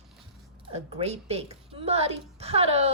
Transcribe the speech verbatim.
A great big muddy puddle.